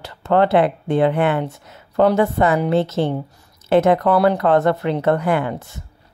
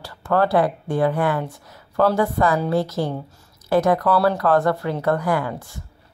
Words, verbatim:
protect their hands from the sun, making it a common cause of wrinkled hands.